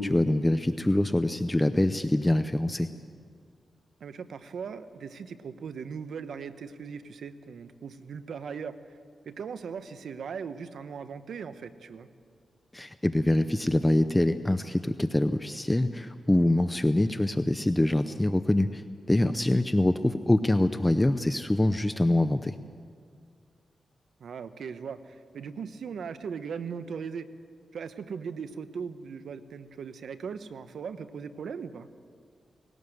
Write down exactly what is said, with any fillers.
Tu vois, donc vérifie toujours sur le site du label s'il est bien référencé. Ah mais tu vois, parfois, des sites ils proposent des nouvelles variétés exclusives, tu sais, qu'on trouve nulle part ailleurs. Mais comment savoir si c'est vrai ou juste un nom inventé en fait, tu vois? Et bien vérifie si la variété elle est inscrite au catalogue officiel ou mentionnée, tu vois, sur des sites de jardiniers reconnus. D'ailleurs, si jamais tu ne retrouves aucun retour ailleurs, c'est souvent juste un nom inventé. Ah ok, je vois. Mais du coup, si on a acheté des graines non autorisées, tu vois, est-ce que publier des photos de, je vois, tu vois, de ces récoltes sur un forum peut poser problème ou pas?